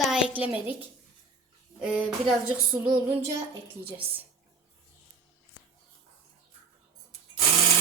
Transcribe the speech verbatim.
Daha eklemedik. Ee, birazcık sulu olunca ekleyeceğiz.